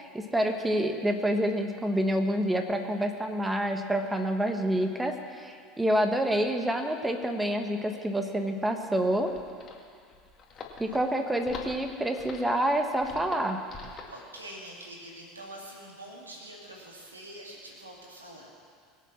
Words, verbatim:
Espero que depois a gente combine algum dia para conversar mais, trocar novas dicas. E eu adorei, já anotei também as dicas que você me passou. E qualquer coisa que precisar é só falar. Ok, minha querida. Então, assim, bom dia para você e a gente volta a falar.